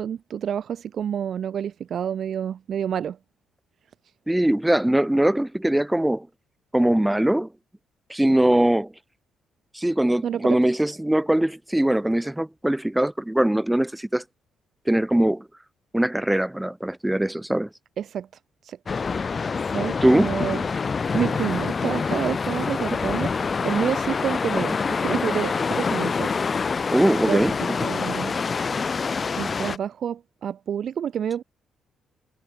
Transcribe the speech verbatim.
tu trabajo así como no calificado, medio, medio malo. Sí, o sea, no, no lo calificaría como, como malo, sino, sí, cuando, No era para cuando me ti. dices no cualificados, sí, bueno, cuando dices no cualificados, porque bueno, no, no necesitas tener como una carrera para, para estudiar eso, ¿sabes? Exacto, sí. ¿Sabes? ¿Tú? Como mi primer trabajo fue en un laboratorio, el mío sí fue en primero, yo fui de supervisión, Uh, ok. pero el trabajo a, a público, porque a mí me